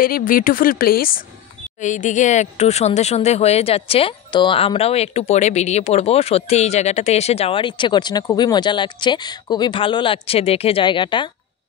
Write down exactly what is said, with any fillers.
Very beautiful place. এইদিকে একটু সন্ধে সন্ধে হয়ে যাচ্ছে, তো আমরাও একটু পরে বেরিয়ে পড়বো। সত্যি এই জায়গাটাতে এসে যাওয়ার ইচ্ছে করছে না, খুবই মজা লাগছে, খুবই ভালো লাগছে দেখে জায়গাটা।